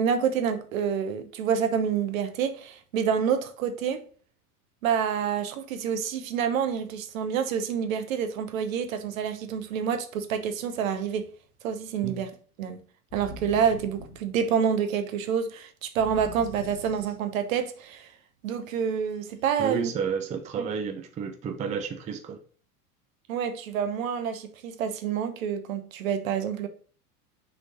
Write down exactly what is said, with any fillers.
d'un côté, d'un heu, tu vois ça comme une liberté, mais d'un autre côté, bah, je trouve que c'est aussi finalement, en y réfléchissant bien, c'est aussi une liberté d'être employé, tu as ton salaire qui tombe tous les mois, tu te poses pas question, ça va arriver. Ça aussi, c'est une liberté, finalement. Alors que là, tu es beaucoup plus dépendant de quelque chose, tu pars en vacances, bah, tu as ça dans un coin de ta tête, donc heu, c'est Oui, pas oui, ça ça travaille, je peux je peux pas lâcher prise, quoi. ouais, tu vas moins lâcher prise facilement que quand tu vas être, par exemple